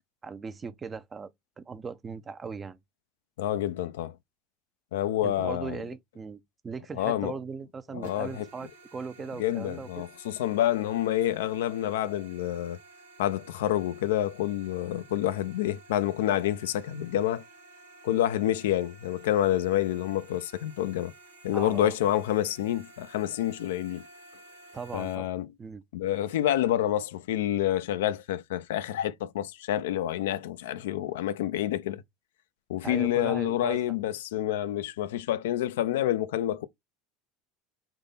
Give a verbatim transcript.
على البي سي وكده، فبنقضي وقت ممتع قوي يعني. اه جدا طبعا. هو انت برضو يعني ليك ليك في اه الحته م- برضو دي اللي انت مثلا اه بتقابل الحت- صحابك في كول وكده والكلام جدا، ده اه وكده. خصوصا بقى ان هم ايه اغلبنا بعد ال بعد التخرج وكده، كل كل واحد ايه بعد ما كنا قاعدين في سكن في الجامعه، كل واحد مشي. يعني انا بتكلم على زمايلي اللي هم بتوع السكن بتوع الجامعه، اه لان برضه عشت اه معاهم خمس سنين، فخمس سنين مش قليلين. ف طبعا طبعا. مم. ب- في بقى اللي بره مصر، وفي اللي شغال في, في, في اخر حته في مصر، شرق العوينات ومش عارف ايه واماكن بعيده كده، وفي ايوه كل اللي واحد اللي موزع. قريب بس ما مش ما فيش وقت ينزل، فبنعمل مكالمه